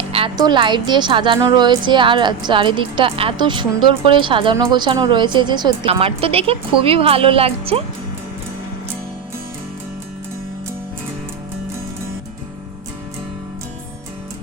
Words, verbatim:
এত লাইট দিয়ে সাজানো রয়েছে আর চারিদিকটা এত সুন্দর করে সাজানো গোছানো রয়েছে যে সত্যি আমার তো দেখে খুবই ভালো লাগছে।